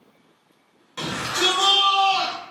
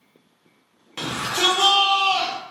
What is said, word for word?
Come on!